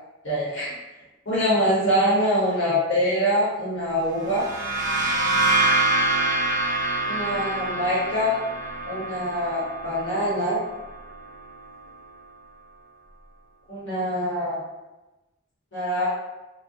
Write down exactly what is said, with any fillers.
Ya, ya. Una manzana, una pera, una uva, una jamaica, una banana, una naranja.